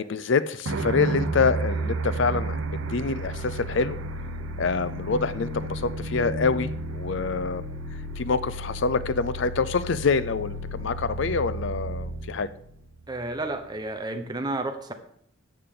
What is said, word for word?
بالذات السفرية اللي أنت اللي أنت فعلًا مدّيني الإحساس الحلو، آآ من الواضح إن أنت انبسطت فيها أوي، وفي موقف حصل لك كده مضحك، أنت وصلت إزاي الأول؟ أنت كان معاك عربية والّا في حاجة؟ آآ لا، لأ، هي يمكن أنا رُحت س